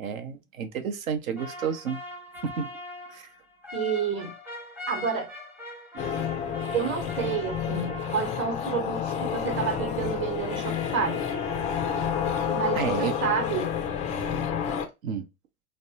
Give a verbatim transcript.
É, é interessante, é gostoso. E agora, eu não sei, assim, quais são os produtos que você estava tentando vender no Shopify, mas É, você eu sabe hum.